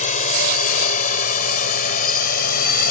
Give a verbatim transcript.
(no speech)